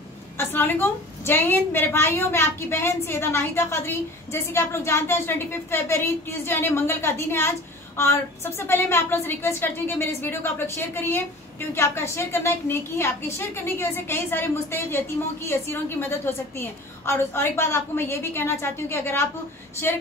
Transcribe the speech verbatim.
अस्सलाम वालेकुम, जय हिंद मेरे भाइयों। मैं आपकी बहन सैयदा नाहिदा कदरी। जैसे कि आप लोग जानते हैं ट्वेंटी फिफ्थ फरवरी ट्यूसडे यानी मंगल का दिन है आज। और सबसे पहले मैं आप लोगों से रिक्वेस्ट करती हूँ कि मेरे इस वीडियो को आप लोग शेयर करिए, क्योंकि आपका शेयर करना एक नेकी है। आपके शेयर करने की वजह से कई सारे मुस्तहक यतीमों की, असीरों की मदद हो सकती है। और और एक बात आपको मैं ये भी कहना चाहती हूँ कि अगर आप शेयर